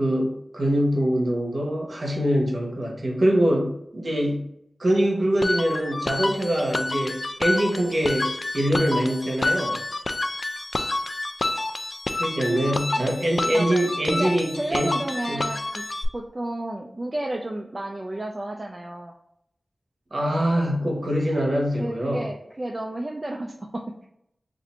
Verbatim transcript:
그 근육통 운동도 하시면 좋을 것 같아요. 그리고 이제 근육이 굵어지면은 자동차가 이제 엔진 큰 게 연료를 많이 먹잖아요. 그렇기 때문에 자, 엔, 엔진, 엔진이, 근데 엔, 근육운동은 보통 무게를 좀 많이 올려서 하잖아요. 아, 꼭 그러진 않아도 그, 되고요. 그게, 그게 너무 힘들어서.